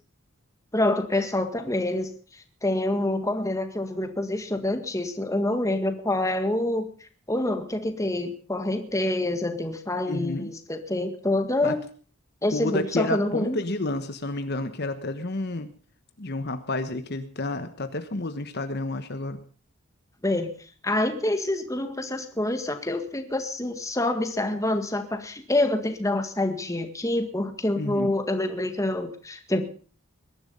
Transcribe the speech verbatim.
Pronto, o pessoal também, eles têm um, coordena aqui os grupos estudantis, eu não lembro qual é o, o nome, porque aqui tem Correnteza, tem Uhum. Faísca, tem toda Aqui- esse O grupo, daqui só que era eu a não ponta lembro. de lança, se eu não me engano, que era até de um, de um rapaz aí que ele tá, tá até famoso no Instagram, eu acho agora. Bem, aí tem esses grupos, essas coisas, só que eu fico assim, só observando, só para, eu vou ter que dar uma saidinha aqui, porque eu Uhum. vou, eu lembrei que eu